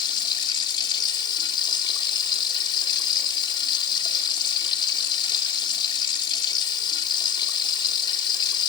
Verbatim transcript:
(no speech)